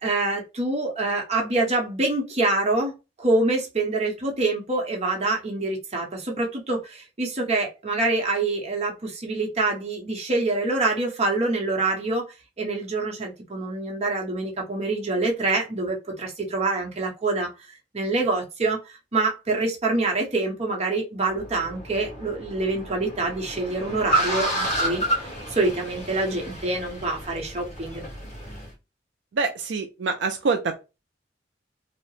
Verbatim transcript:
ehm, tu, ehm, abbia già ben chiaro come spendere il tuo tempo e vada indirizzata. Soprattutto visto che magari hai, ehm, la possibilità di di scegliere l'orario, fallo nell'orario e nel giorno, cioè tipo non andare la domenica pomeriggio alle tre dove potresti trovare anche la coda nel negozio, ma per risparmiare tempo magari valuta anche lo l'eventualità di scegliere un orario in cui solitamente la gente non va a fare shopping. Beh sì, ma ascolta